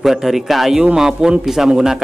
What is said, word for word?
buat dari kayu maupun bisa menggunakan